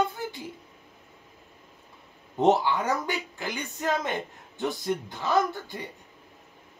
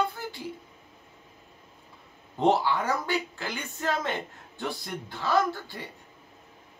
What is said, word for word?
की। वो आरंभिक कलीसिया में जो सिद्धांत थे